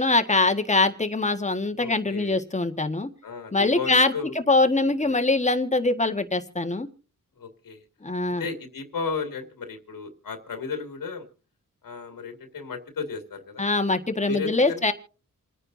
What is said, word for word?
ఆ! కా అది కార్తీక మాసం అంతా కంటిన్యూ ఓకే. చేస్తూ ఉంటాను. ఆ! మళ్ళీ దీపావళితో కార్తీక పౌర్ణమికి మళ్ళీ ఇల్లంతా దీపాలు పెట్టేస్తాను. ఓకే. ఆ! అయితే ఈ దీపావళి అంటే మరి ఇప్పుడు ఆ ప్రమిదలు గూడా ఆహ్, మరేంటంటే మట్టితో చేస్తారు కదా! ఆ! మట్టి మీరైతే ప్రమిదలే శ్రే గనుక